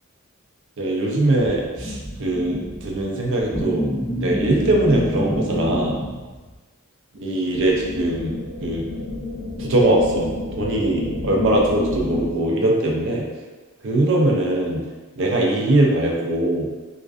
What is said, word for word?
네, 요즘에 그 드는 생각이 또 내가 일 때문에 부정원고사라 이 일에 지금 그 부정확성, 돈이 얼마나 들어올지도 모르고 이것 때문에 그러면은 내가 이 일 말고